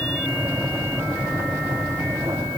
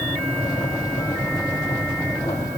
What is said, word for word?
(no speech)